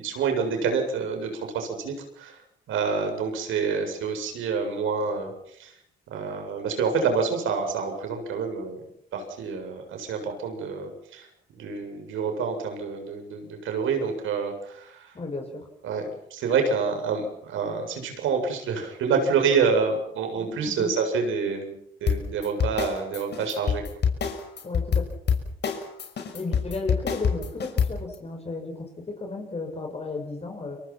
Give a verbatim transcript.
Et souvent, ils donnent des canettes, heu, de trente-trois centilitres, heu, donc c'est c'est aussi, heu, moins, heu heu, parce qu'en fait, la boisson, ça ça représente quand même, heu, une partie, heu, assez importante de du du repas en termes de de de de calories, donc heu Oui, bien sûr. ouais, c'est vrai qu'un un un si tu prends en plus le le McFlurry, heu, en en plus, heu, ça fait des des des repas, heu, des repas chargés, quoi. Ouais, tout à fait. Et puis, les prix deviennent plus assez chers aussi, hein. J'ai j'ai constaté quand même que par rapport à il y a dix ans, heu